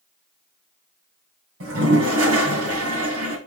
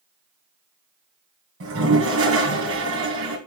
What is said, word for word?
(no speech)